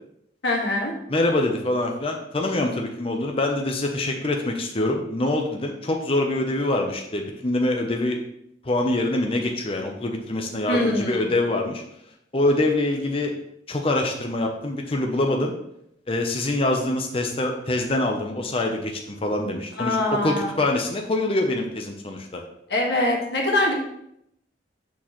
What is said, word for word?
Hı hı. Merhaba dedi falan filan. Tanımıyorum tabii kim olduğunu. Ben dedi size teşekkür etmek istiyorum. Ne oldu dedim. Çok zor bir ödevi varmış de. Bütünleme ödevi puanı yerine mi ne geçiyor yani okulu bitirmesine yardımcı bir Hımm. ödev varmış. O ödevle ilgili çok araştırma yaptım. Bir türlü bulamadım. Eee, sizin yazdığınız teste tezden aldım. O sayede geçtim falan demiş. Sonuçta okul A! kütüphanesine koyuluyor benim tezim sonuçta. Evet, ne kadar